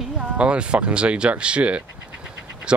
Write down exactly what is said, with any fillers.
I don't fucking see jack shit.